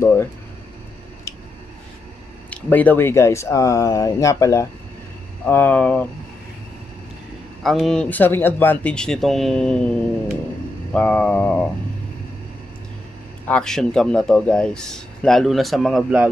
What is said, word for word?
door. By the way guys, uh, nga pala, uh, ang isa ring advantage nitong uh, action cam na to guys, lalo na sa mga vlog